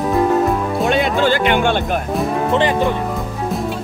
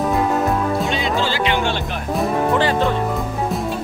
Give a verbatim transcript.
थोड़ा इधर हो जा, कैमरा लगा है, थोड़ा इधर हो जा।